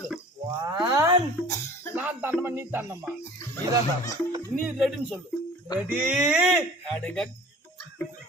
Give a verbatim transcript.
One. நான் தண்ணமா நீ தண்ணமா நீதான் நீ ரெடின்னு சொல்லு. ரெடி. அடங்க